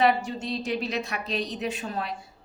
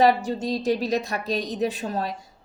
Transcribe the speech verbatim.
তার যদি টেবিলে থাকে ঈদের সময়